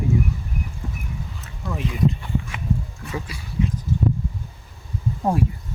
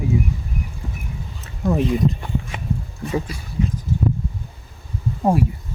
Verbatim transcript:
Hayır. Hayır. Dokuz. Hayır.